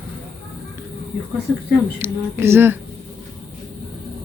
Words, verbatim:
Yufkası güzelmiş. Fena değil. Güzel.